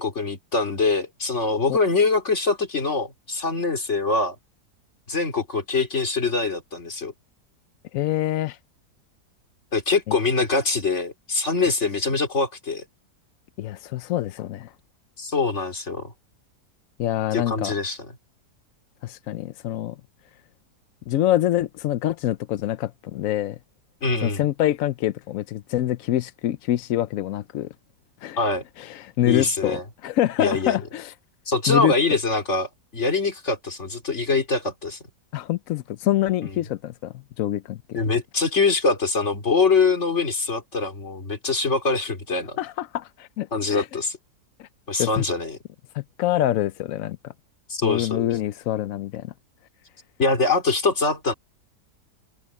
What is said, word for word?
国に行ったんで、その僕が入学した時のさんねん生は全国を経験してる代だったんですよ。えだから結ー、え、構みんなガチで、さんねん生めちゃめちゃ怖くて、いや、そ、そうですよね。そうなんですよ。いやー、っていう感じなんか、でしたね。確かに、その、自分は全然そんなガチなとこじゃなかったんで、そのうんうん。先輩関係とかもめっちゃ全然厳しく、厳しいわけでもなく、はい。ぬいいっるっと すね。いやいやいや。そっちの方ぬるっと、がいいですね。なんか、やりにくかったですね。ずっと胃が痛かったですね。あ、本当ですか？そんなに厳しうん。かったんですか？上下関係。でめっちゃ厳しかったです。あの、ボールの上に座ったらもうめっちゃしばかれるみたいな感じだったです。おいいや、サッ、座んじゃねえ。サッカーあるあるですよね、なんか。ボールのそうそうです。上に座るな、みたいな。いや、で、あと一つあった